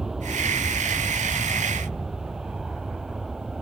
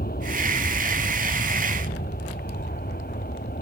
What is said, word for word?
(no speech)